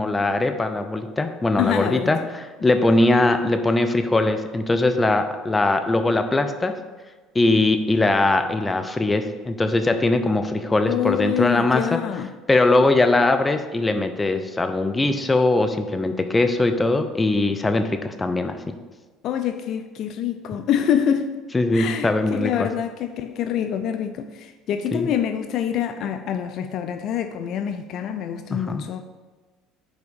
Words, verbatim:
la arepa, la bolita, bueno, la Ajá. gordita, le ponía, le pone frijoles. Entonces la, la, luego la aplastas y, y la, y la fríes. Entonces ya tiene como frijoles por dentro de la Uy, masa, ya. pero luego ya la abres y le metes algún guiso o simplemente queso y todo, y saben ricas también así. Oye, qué, qué rico. Sí, sí, saben muy Que la rico así. verdad, que, que- qué rico, qué rico. Y aquí también Sí, me gusta ir a, a- a los restaurantes de comida mexicana, me gusta ajá. mucho